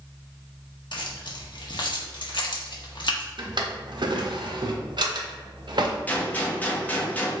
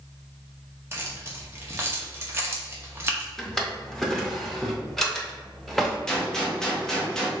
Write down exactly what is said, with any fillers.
(no speech)